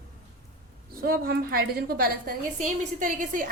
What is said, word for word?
सो so, अब हम hydrogen को बैलेंस करेंगे सेम इसी तरीके से